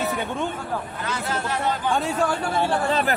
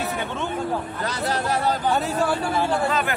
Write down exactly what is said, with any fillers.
Siguro? Ano isa? Ano nila?